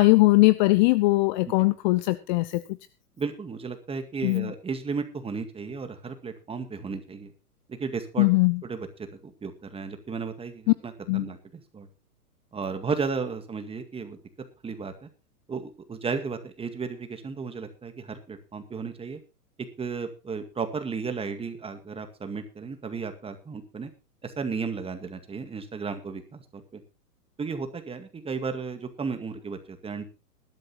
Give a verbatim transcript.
आयु होने पर ही वो जी। अकाउंट खोल सकते हैं, ऐसे कुछ? बिल्कुल, मुझे लगता है कि अ, हुँ। एज लिमिट तो होनी चाहिए और हर प्लेटफ़ॉर्म पे होनी चाहिए। देखिए हुँ, डिस्कॉर्ड हुँ। छोटे-छोटे बच्चे तक उपयोग कर रहे हैं, जबकि मैंने बताया कि हुँ, कितना हुँ। खतरनाक है डिस्कॉर्ड और बहुत ज़्यादा समझ लीजिए कि वो दिक्कत वाली बात है। तो उ ज़ाहिर-सी बात है एज वेरिफ़िकेशन तो मुझे लगता है कि हर प्लेटफ़ॉर्म पे होनी चाहिए। एक प प्रॉपर लीगल आईडी अगर आप सबमिट करेंगे तभी आपका अकाउंट बने, ऐसा नियम लगा देना चाहिए इंस्टाग्राम को भी ख़ास तौर पे। क्योंकि होता क्या है ना कि कई बार जो कम उम्र के बच्चे होते हैं